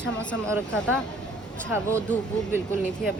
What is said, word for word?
अच्छा मौसम और रखा था, अच्छा वो धूप वूप बिल्कुल नहीं थी अभी।